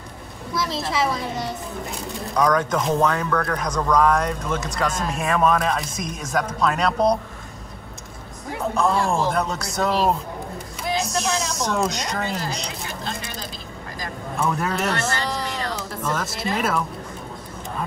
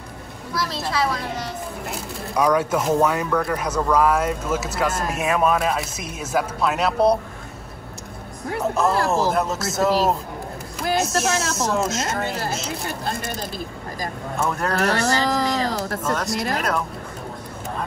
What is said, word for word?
Let me try one of those. All right, the Hawaiian burger has arrived. Look, it's got some ham on it. I see. Is that the pineapple? Where's the pineapple? Oh, that looks so... Where's the pineapple? So strange. I think it's under the beef. Oh, there it is. Oh, that's, oh, that's tomato? tomato.